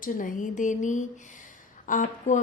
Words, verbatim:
नहीं देनी आपको।